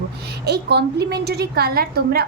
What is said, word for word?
এই complimentary colour তোমরা